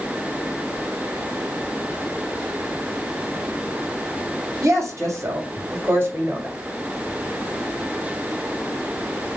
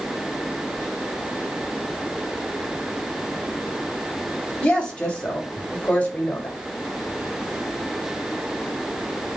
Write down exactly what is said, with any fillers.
Yes, just so. Of course, we know that.